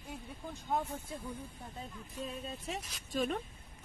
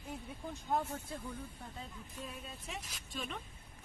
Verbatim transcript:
এই দেখুন সব হচ্ছে হলুদ পাতায় ভর্তি হয়ে গেছে। চলুন